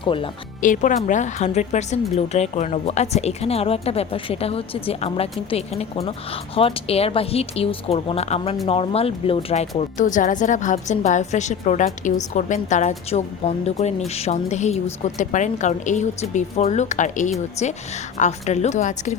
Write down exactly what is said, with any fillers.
করলাম। এরপর আমরা হান্ড্রেড পার্সেন্ট ব্লো ড্রাই করে নেবো। আচ্ছা, এখানে আরও একটা ব্যাপার, সেটা হচ্ছে যে আমরা কিন্তু এখানে কোনো হট এয়ার বা হিট ইউজ করব না, আমরা নর্মাল ব্লো ড্রাই করব। তো যারা যারা ভাবছেন বায়োফ্রেশের প্রোডাক্ট ইউজ করবেন তারা চোখ বন্ধ করে নিঃসন্দেহে ইউজ করতে পারেন, কারণ এই হচ্ছে বিফোর লুক আর এই হচ্ছে আফটার লুক। তো আজকের